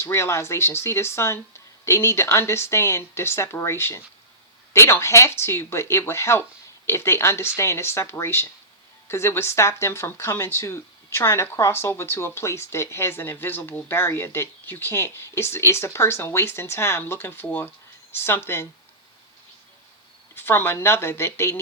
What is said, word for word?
realization. See the sun? They need to understand the separation. They don't have to, but it would help if they understand the separation, because it would stop them from coming to trying to cross over to a place that has an invisible barrier that you can't. It's it's a person wasting time looking for something from another that they need.